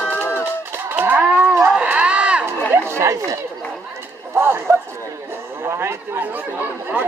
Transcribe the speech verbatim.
Scheiße.